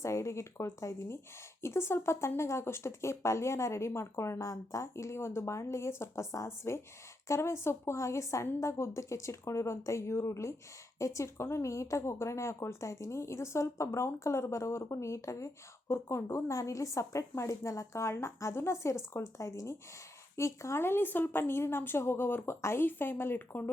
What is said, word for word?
ಸೈಡಿಗೆ ಇಟ್ಕೊಳ್ತಾ ಇದ್ದೀನಿ. ಇದು ಸ್ವಲ್ಪ ತಣ್ಣಗಾಗೋಷ್ಟೊತ್ತಿಗೆ ಪಲ್ಯನ ರೆಡಿ ಮಾಡ್ಕೊಳ್ಳೋಣ ಅಂತ ಇಲ್ಲಿ ಒಂದು ಬಾಣಲಿಗೆ ಸ್ವಲ್ಪ ಸಾಸಿವೆ, ಕರಿಬೇವಿನ ಸೊಪ್ಪು ಹಾಗೆ ಸಣ್ಣದಾಗಿ ಉದ್ದಕ್ಕೆ ಹೆಚ್ಚಿಟ್ಕೊಂಡಿರುವಂಥ ಈರುಳ್ಳಿ ಹೆಚ್ಚಿಟ್ಕೊಂಡು ನೀಟಾಗಿ ಒಗ್ಗರಣೆ ಹಾಕ್ಕೊಳ್ತಾ ಇದ್ದೀನಿ. ಇದು ಸ್ವಲ್ಪ ಬ್ರೌನ್ ಕಲರ್ ಬರೋವರೆಗೂ ನೀಟಾಗಿ ಹುರ್ಕೊಂಡು ನಾನಿಲ್ಲಿ ಸಪ್ರೇಟ್ ಮಾಡಿದ್ನಲ್ಲ ಕಾಳನ್ನ ಅದನ್ನು ಸೇರಿಸ್ಕೊಳ್ತಾ ಇದ್ದೀನಿ. ಈ ಕಾಳಲ್ಲಿ ಸ್ವಲ್ಪ ನೀರಿನ ಅಂಶ ಹೋಗೋವರೆಗೂ ಐ ಫ್ಲೇಮಲ್ಲಿ ಇಟ್ಕೊಂಡು